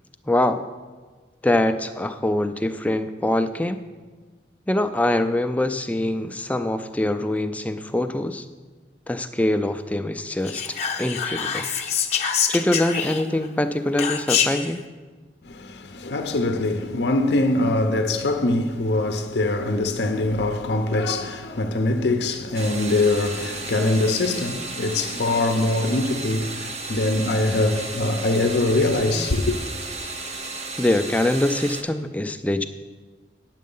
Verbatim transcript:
Wow, that's a whole different ball game. You know, I remember seeing some of their ruins in photos. The scale of them is just incredible. Did you learn anything particularly surprising? Absolutely. One thing uh, that struck me was their understanding of complex mathematics and their calendar system. It's far more intricate than I have uh, I ever realized. Their calendar system is legit.